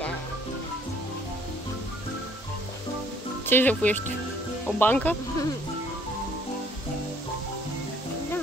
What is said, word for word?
Ce jefuiești? O bancă?